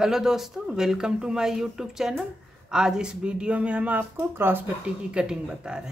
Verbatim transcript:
Hello दोस्तों, welcome to my YouTube channel. आज इस वीडियो में हम आपको क्रॉस पट्टी की कटिंग बता रहे हैं।